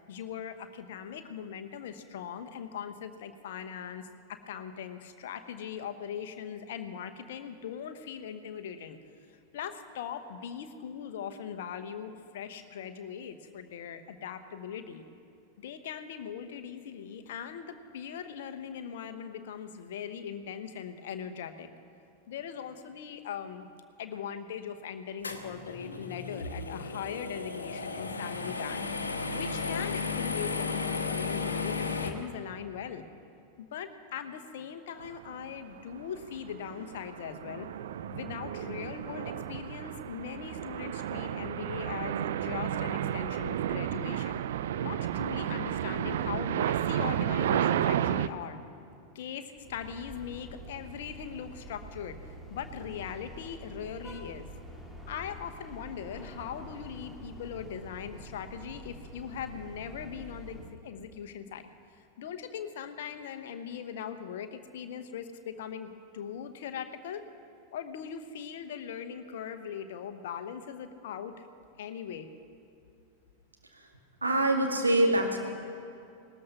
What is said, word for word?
Your academic momentum is strong, and concepts like finance, accounting, strategy, operations, and marketing don't feel intimidating. Plus, top B schools often value fresh graduates for their adaptability. They can be molded easily, and the peer learning environment becomes very intense and energetic. There is also the um, advantage of entering the corporate ladder at a higher designation and salary band, which can accelerate long-term career growth if things align well. But at the same time, I do see the downsides as well. Without real-world experience, many students treat M B A as just an extension of graduation, not truly understanding how messy organizations actually are. Case studies make everything look structured, but reality rarely is. I often wonder, how do you lead people or design strategy if you have never been on the ex- execution side? Don't you think sometimes an M B A without work experience risks becoming too theoretical? Or do you feel the learning curve later balances it out anyway? I would say that